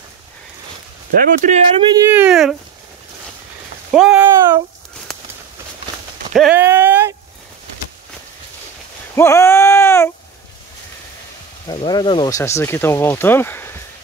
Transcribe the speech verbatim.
Pega o trieiro, menino! Uou! Ei! Uou! Agora danou-se, essas aqui estão voltando.